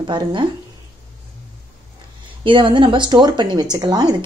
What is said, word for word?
பாருங்க. இதை வந்து நம்ம ஸ்டோர் பண்ணி வச்சுக்கலாம். இது